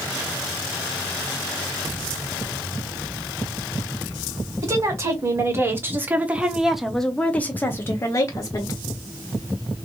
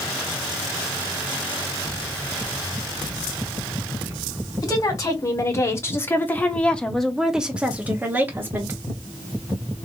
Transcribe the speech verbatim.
It did not take me many days to discover that Henrietta was a worthy successor to her late husband.